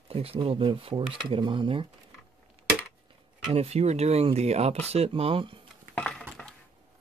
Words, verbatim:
Takes a little bit of force to get them on there. And if you were doing the opposite mount,